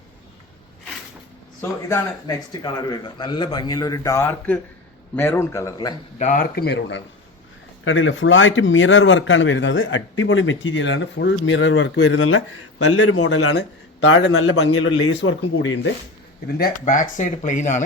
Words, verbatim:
So ഇതാണ് next colour വരുന്നത്. നല്ല ഭംഗിയുള്ള ഒരു ഡാർക്ക് മെറൂൺ കളർ അല്ലേ, ഡാർക്ക് മെറൂൺ ആണ്. കണ്ടില്ല, ഫുള്ളായിട്ട് മിറർ വർക്കാണ് വരുന്നത്. അടിപൊളി മെറ്റീരിയലാണ്, ഫുൾ മിറർ വർക്ക് വരുന്നുള്ള നല്ലൊരു മോഡലാണ്. താഴെ നല്ല ഭംഗിയുള്ള ലേസ് വർക്കും കൂടിയുണ്ട്. ഇതിൻ്റെ ബാക്ക് സൈഡ് പ്ലെയിൻ ആണ്.